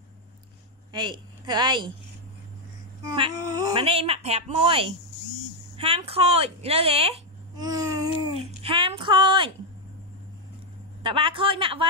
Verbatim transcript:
Ê, thưa ơi Mà, mà này mặt phép môi Ham khôi, lơ ghế Ham khôi Tạ ba khôi mạ vậy